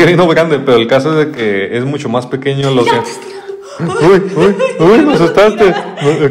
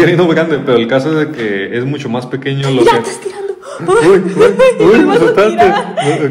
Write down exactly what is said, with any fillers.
no grande, pero el caso es de que es mucho más pequeño lo Mira, que... estás tirando. Uy, uy, uy, me asustaste.